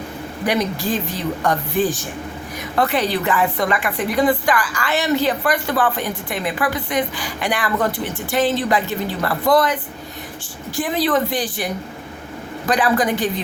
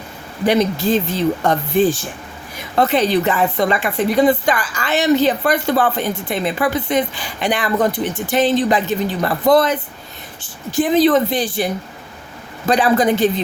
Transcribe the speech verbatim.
Let me give you a vision. Okay, you guys, so like I said, we're going to start. I am here, first of all, for entertainment purposes, and I'm going to entertain you by giving you my voice, giving you a vision, but I'm going to give you